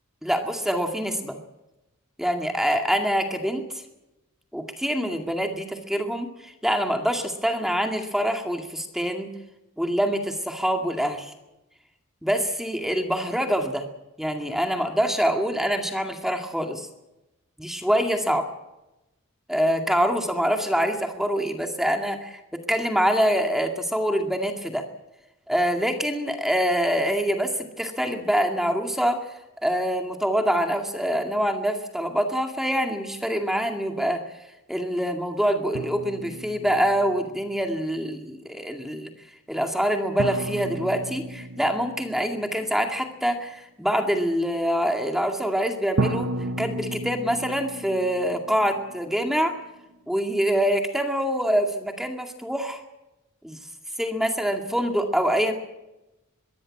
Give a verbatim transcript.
لا بص، هو في نسبة. يعني آه، انا كبنت، وكتير من البنات دي تفكيرهم، لا انا ما اقدرش استغنى عن الفرح والفستان واللمة الصحاب والاهل. بس البهرجة في ده، يعني انا ما اقدرش اقول انا مش هعمل فرح خالص، دي شوية صعب. آه، كعروسة ما اعرفش العريس اخباره ايه، بس انا بتكلم على آه، تصور البنات في ده. آه، لكن آه، هي بس بتختلف بقى ان عروسة آه، متواضعة نوس- آه، نوعا ما في طلباتها، فيعني مش فارق معاها انه يبقى الموضوع الب- الاوبن بوفيه بقى، والدنيا ال- ال- الاسعار المبالغ فيها دلوقتي. لا، ممكن اي مكان، ساعات حتى بعض ال- العروسة والعريس بيعملوا كاتب الكتاب مثلا في قاعة جامع، ويجتمعوا في مكان مفتوح، زي مثلا فندق او اي.